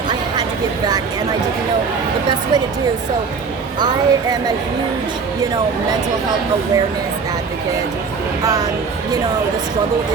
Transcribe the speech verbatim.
I had to give back, and I didn't know the best way to do. So I am a huge, you know, mental health awareness advocate. Um, you know, the struggle